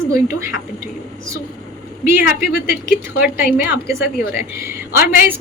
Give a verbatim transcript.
going to happen to you. So be happy with it कि third time में आपके साथ ये हो रहा है. और मैं